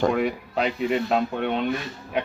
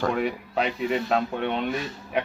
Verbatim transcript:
পরে পাইকারির দাম পড়ে অনলি